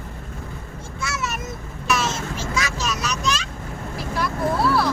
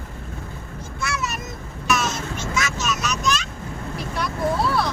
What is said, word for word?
Pika, pika kelada. Pika ko.